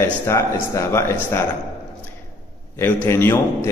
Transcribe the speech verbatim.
Está, estava, estará. Eu tenho